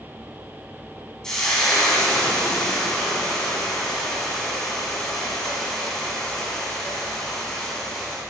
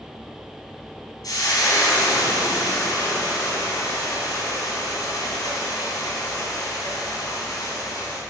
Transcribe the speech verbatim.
(no speech)